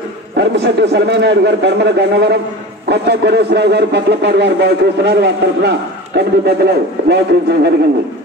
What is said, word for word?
ధర్మశెట్టి సలమానాయుడు గారు పరమల గన్నవరం, కొత్త కోటేశ్వరరావు గారు పట్లపాడు గారు బాగా చూస్తున్నారు. వారి తరఫున కమిటీ పెద్దలు బాగా జరిగింది.